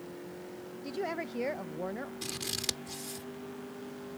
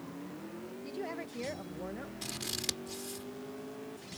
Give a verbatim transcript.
Did you ever hear of Warner?